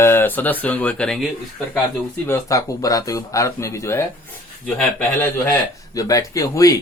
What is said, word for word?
सदस्य होंगे वह करेंगे। इस प्रकार जो उसी व्यवस्था को बढ़ाते हुए भारत में भी जो है जो है पहले जो है जो बैठकें हुई